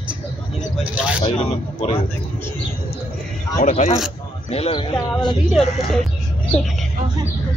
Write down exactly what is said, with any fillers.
கையில் குறையுது அவட கை மேலே வீடியோ எடுத்து